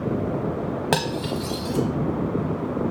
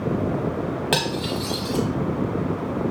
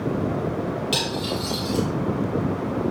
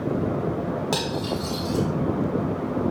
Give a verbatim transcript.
(no speech)